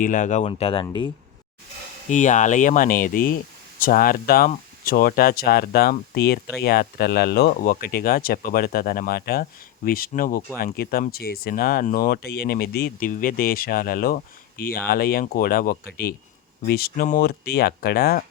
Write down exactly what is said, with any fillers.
ఇలాగా ఉంటుందండి. ఈ ఆలయం అనేది చార్ధామ్ చోటా చార్ధామ్ తీర్థయాత్రలలో ఒకటిగా చెప్పబడుతుందన్నమాట. విష్ణువుకు అంకితం చేసిన నూట ఎనిమిది దివ్య దేశాలలో ఈ ఆలయం కూడా ఒకటి. విష్ణుమూర్తి అక్కడ